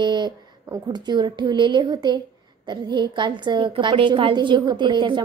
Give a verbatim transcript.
खुर्चीवर ठेवलेले होते. तर हे कालचं कपडे कालचे होते त्याच्या